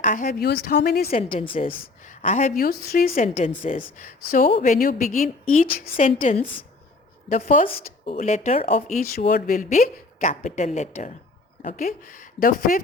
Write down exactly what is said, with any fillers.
I have used how many sentences? I have used three sentences. So when you begin each sentence, the first letter of each word will be capital letter. Okay. The fifth